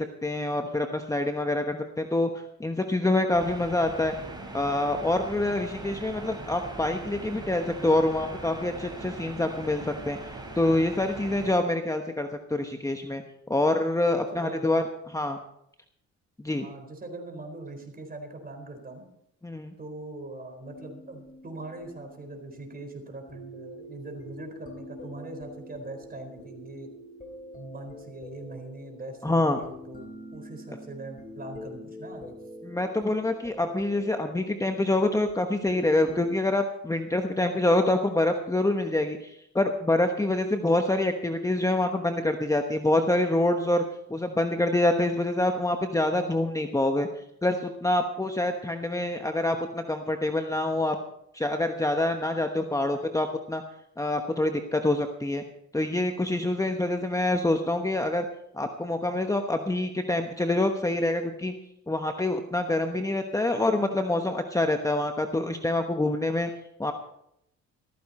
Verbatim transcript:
सकते हैं और फिर अपना स्लाइडिंग वगैरह कर सकते हैं, तो इन सब चीज़ों में काफ़ी मज़ा आता है। आ, और फिर ऋषिकेश में मतलब आप बाइक लेके भी टहल सकते हो और वहाँ पे काफ़ी अच्छे अच्छे सीन्स आपको मिल सकते हैं। तो ये सारी चीज़ें जो आप मेरे ख्याल से कर सकते हो ऋषिकेश में। और अपना हरिद्वार, हाँ जी। हाँ, जैसे अगर मैं मान लो ऋषिकेश आने का प्लान करता हूँ, हम्म। तो अ, मतलब अ, तुम्हारे हिसाब से इधर ऋषिकेश उत्तराखंड अ, इधर विजिट करने का तुम्हारे हिसाब से क्या बेस्ट टाइम है कि ये मंथ्स या ये महीने बेस्ट रहेंगे, हाँ, तो उस हिसाब से मैं प्लान करूँ कुछ ना आगे। मैं तो बोलूंगा कि अभी जैसे अभी के टाइम पे जाओगे तो काफी सही रहेगा, क्योंकि अगर आप विंटर्स के टाइम पे जाओगे तो आपको बर्फ जरूर मिल जाएगी, पर बर्फ की वजह से बहुत सारी एक्टिविटीज जो है वहाँ पे बंद कर दी जाती है, बहुत सारी रोड्स और वो सब बंद कर दिए जाते हैं, इस वजह से आप वहाँ पे ज्यादा घूम नहीं पाओगे। प्लस उतना आपको शायद ठंड में अगर आप उतना कंफर्टेबल ना हो, आप शा- अगर ज्यादा ना जाते हो पहाड़ों पे तो आप उतना अ, आपको थोड़ी दिक्कत हो सकती है। तो ये कुछ इश्यूज है, इस वजह से मैं सोचता हूँ कि अगर आपको मौका मिले तो आप अभी के टाइम पे चले जाओ, सही रहेगा, क्योंकि वहां पे उतना गर्म भी नहीं रहता है और मतलब मौसम अच्छा रहता है वहाँ का, तो इस टाइम आपको घूमने में वहाँ